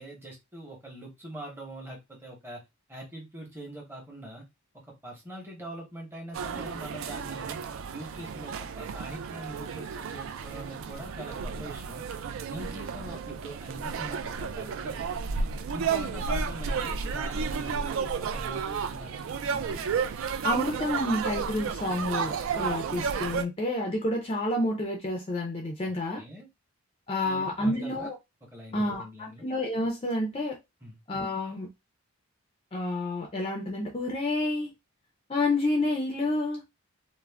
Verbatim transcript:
Just ఒక looks మారడమో, లేకపోతే ఒక యాటిట్యూడ్ చేంజో కాకుండా, ఒక పర్సనాలిటీ డెవలప్‌మెంట్ అయినా సరే మనం దాన్ని యూజ్ చేసుకొని ఒక సాహిత్యం యూజ్ చేసుకోవడం అనేది కూడా చాలా గొప్ప విషయం. మీ జీవితంలో ఇప్పుడు五点五分，准时一分钟都不等你们啊！五点五十， అమృతమైన టైటిల్ సాంగ్ ఆహ్, తీసుకుంటే అది కూడా చాలా మోటివేట్ చేస్తదండి నిజంగా. ఓకే. ఏమన్నా ఆహ్, అందులో పాడగలరా? ఒక ఆ! లైను, రెండు లైన్‌లు? అందులో ఏమొస్తదంటే హ్మ్. ఆహ్, ఆహ్, ఎలా ఉంటదంటే ఒరేయ్ ఆంజనేయులు